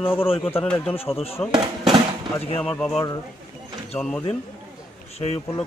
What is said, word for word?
নগর ঐকতানের একজন সদস্য। আজকে আমার বাবার জন্মদিন, সেই উপলক্ষে